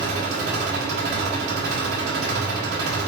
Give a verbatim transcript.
(no speech)